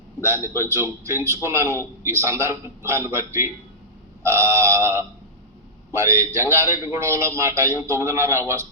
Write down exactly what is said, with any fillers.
దాన్ని కొంచెం పెంచుకున్నాను ఈ సందర్భాన్ని బట్టి. ఆ మరి జంగారెడ్డిగూడెంలో మా టైం తొమ్మిదిన్నర వస్తుంది.